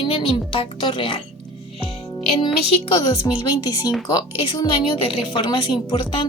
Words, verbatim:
tienen impacto real. En México dos mil veinticinco es un año de reformas importantes.